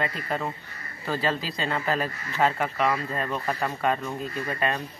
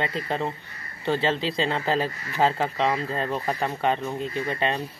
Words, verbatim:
करूँ तो जल्दी से ना पहले घर का काम जो है वो ख़त्म कर लूँगी क्योंकि टाइम